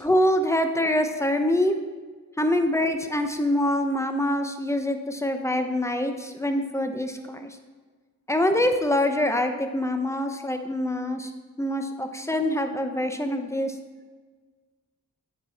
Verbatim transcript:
Cold heterothermy. Hummingbirds and small mammals use it to survive nights when food is scarce. I wonder if larger Arctic mammals like mouse, moose oxen have a version of this